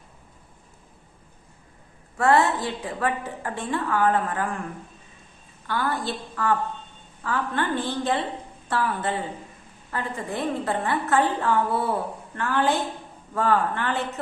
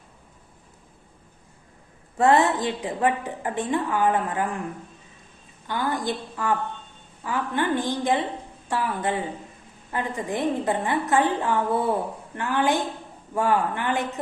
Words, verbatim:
வ இட் வட் அப்படின்னா ஆலமரம். ஆ இட் ஆப் ஆப்னா நீங்கள் தாங்கள். அடுத்தது இங்க பாருங்க கல் ஆவோ நாளை வா நாளைக்கு